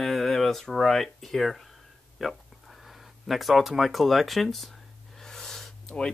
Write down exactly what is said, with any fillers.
And it was right here. Yep. Next all to my collections. Wait.